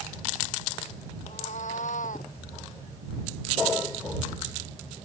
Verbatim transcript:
(no speech)